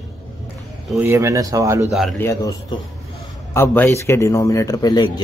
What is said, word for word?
तो ये मैंने सवाल उतार लिया दोस्तों। अब भाई इसके डिनोमिनेटर पहले